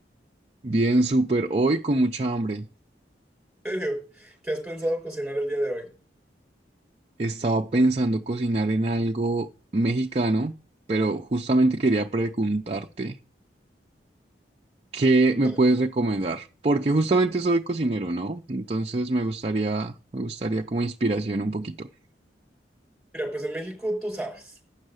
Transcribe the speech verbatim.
Bien, súper. Hoy con mucha hambre. ¿En serio? ¿Qué has pensado cocinar el día de hoy? Estaba pensando cocinar en algo mexicano, pero justamente quería preguntarte, ¿qué me Dale. puedes recomendar? Porque justamente soy cocinero, ¿no? Entonces me gustaría, me gustaría como inspiración un poquito. Mira, pues en México tú sabes.